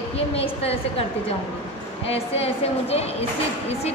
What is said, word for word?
देखिए मैं इस तरह से करती जाऊँगी, ऐसे ऐसे मुझे इसी इसी